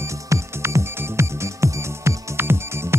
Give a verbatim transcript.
(no speech)